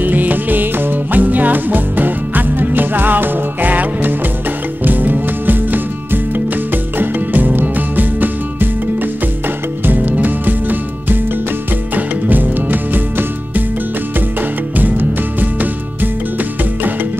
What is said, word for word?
lele menyamuk an mirau kau